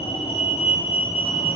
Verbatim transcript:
(no speech)